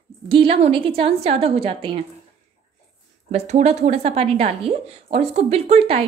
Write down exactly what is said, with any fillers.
गीला होने के चांस ज़्यादा हो जाते हैं। बस थोड़ा थोड़ा सा पानी डालिए और इसको बिल्कुल टाइट